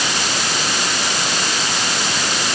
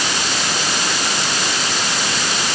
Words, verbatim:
(no speech)